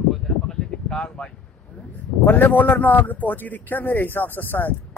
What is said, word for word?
पल्ले bowler में आग पहुंची दिखे मेरे हिसाब से शायद।